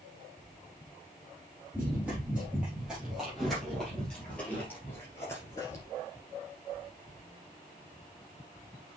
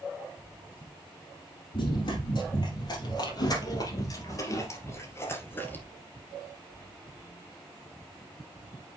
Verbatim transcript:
(no speech)